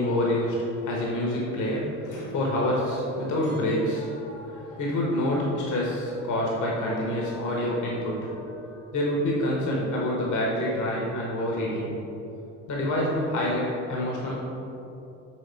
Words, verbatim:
overused as a music player for hours without breaks, it would note stress caused by continuous audio input. There would be concern about the battery drain and overheating. The device would highlight emotional